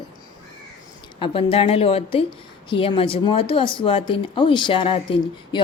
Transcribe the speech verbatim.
അപ്പോൾ എന്താണ് ലോത്ത് ഹിയ മജ്മുഅത്തു അസ്വാത്തിൻ ഔ ഇഷാറാത്തിൻ